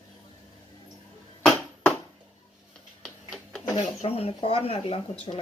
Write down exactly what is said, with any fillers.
அதில் அப்புறம் அந்த கார்னர்லாம் கொஞ்சம்